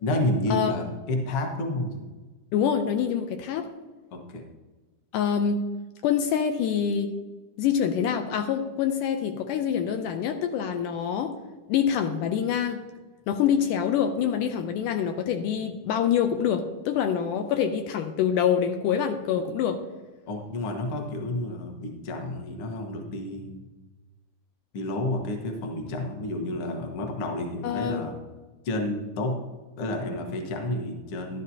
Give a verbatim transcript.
Nó nhìn như Ờ, là cái tháp đúng không? đúng rồi, nó nhìn như một cái tháp. Ok. Ờm, Quân xe thì di chuyển thế nào? À không, quân xe thì có cách di chuyển đơn giản nhất, tức là nó đi thẳng và đi ngang. Nó không đi chéo được, nhưng mà đi thẳng và đi ngang thì nó có thể đi bao nhiêu cũng được. Tức là nó có thể đi thẳng từ đầu đến cuối bàn cờ cũng được. Ồ, nhưng mà nó có kiểu như là bị chậm thì nó không được đi đi lố vào cái cái phần bị chậm, ví dụ như là mới bắt đầu đi thì thấy Ờ, là trên tốt, tức là em là phe trắng thì trên